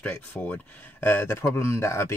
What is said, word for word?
straightforward. Uh, the problem that I've